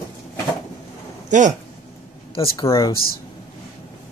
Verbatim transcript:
Ugh, that's gross.